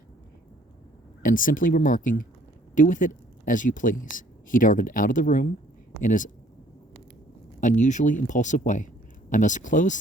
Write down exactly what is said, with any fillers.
and simply remarking, "Do with it as you please," he darted out of the room in his unusually impulsive way. "I must close